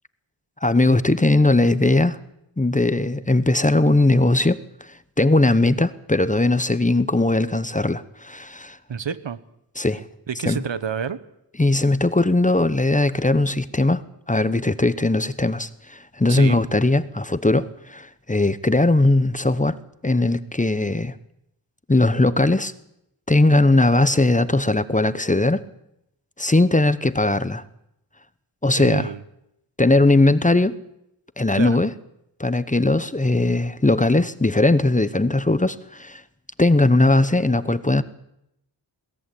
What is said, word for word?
Amigo, estoy teniendo la idea de empezar algún negocio. Tengo una meta, pero todavía no sé bien cómo voy a alcanzarla. ¿En serio? Sí, ¿De qué se se- trata? A ver. y se me está ocurriendo la idea de crear un sistema. A ver, viste, estoy estudiando sistemas. Entonces me Sí. gustaría, a futuro, eh, crear un software en el que los locales tengan una base de datos a la cual acceder sin tener que pagarla. O sea, Y, tener un inventario en la nube claro. para que los eh, locales diferentes de diferentes rubros tengan una base en la cual puedan